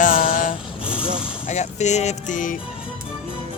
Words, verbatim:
Uh, I got fifty.